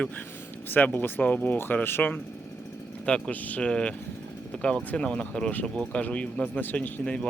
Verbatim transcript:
Все було, слава Богу, хорошо. Також така вакцина, вона хороша, бо кажу, в нас на сьогоднішній день багато.